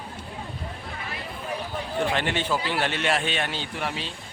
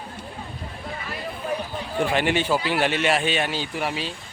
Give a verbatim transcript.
तर finally shopping झालेली आहे आणि इथून आम्ही